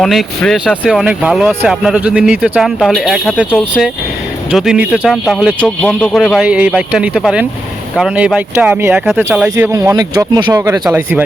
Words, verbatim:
অনেক ফ্রেশ আছে, অনেক ভালো আছে। আপনারা যদি নিতে চান তাহলে এক হাতে চলছে, যদি নিতে চান তাহলে চোখ বন্ধ করে ভাই এই বাইকটা নিতে পারেন, কারণ এই বাইকটা আমি এক হাতে চালাইছি এবং অনেক যত্ন সহকারে চালাইছি ভাই।